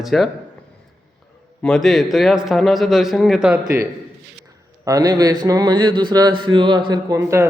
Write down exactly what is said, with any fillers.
मध्ये तर या स्थानाचं दर्शन घेतात ते. आणि वैष्णव म्हणजे दुसरा शिव असेल कोणता